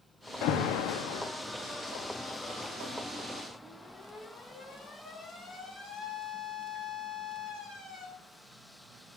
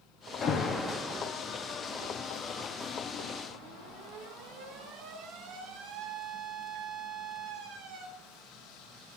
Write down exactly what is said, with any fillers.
(no speech)